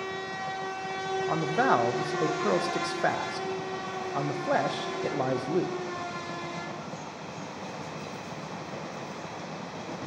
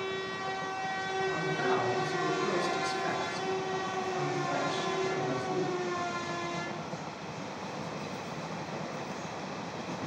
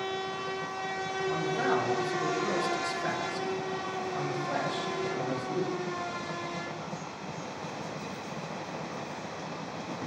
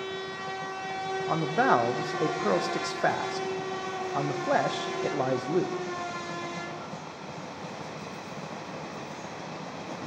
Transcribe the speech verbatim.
On the valves, a pearl sticks fast. On the flesh, it lies loose.